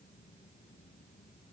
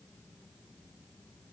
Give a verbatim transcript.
(no speech)